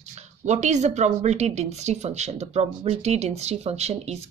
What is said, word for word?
What is the probability density function? The probability density function is